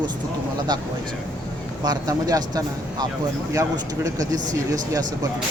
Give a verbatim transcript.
वस्तू तुम्हाला दाखवायची. भारतामध्ये असताना आपण या गोष्टीकडे कधीच सिरियसली असं बघ